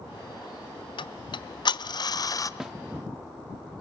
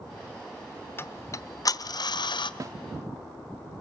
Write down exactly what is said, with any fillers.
(no speech)